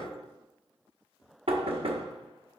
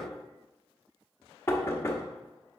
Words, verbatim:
(no speech)